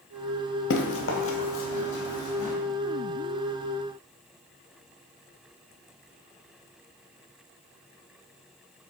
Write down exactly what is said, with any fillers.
(no speech)